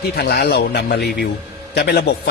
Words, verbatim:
ที่ทางร้านเรานำมารีวิวจะเป็นระบบ